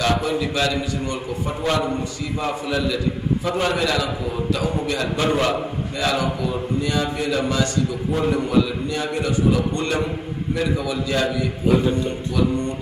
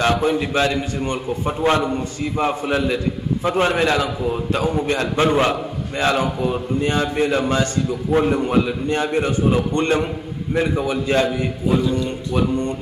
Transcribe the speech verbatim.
ta ko indi baadi musulmol ko fatwalu musiba fulallati fatwalu me dalan ko ta'umu bihal balwa me dalan ko duniya be la masiba kullum wala duniya be la sola kullum melka wal jabi wal wal